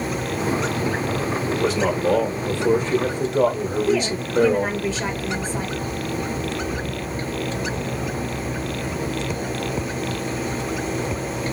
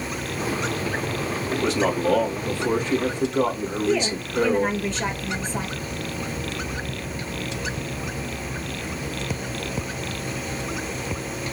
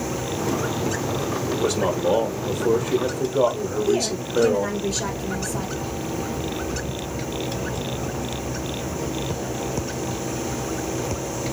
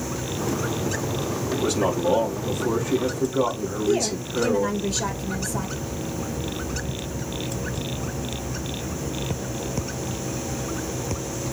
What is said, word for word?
It was not long before she had forgotten her Here, recent peril. An angry shout from inside.